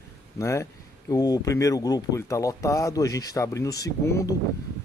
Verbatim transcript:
né? O primeiro grupo está lotado, a gente está abrindo o segundo.